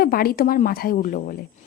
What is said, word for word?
বাড়ি তোমার মাথায় উঠলো বলে।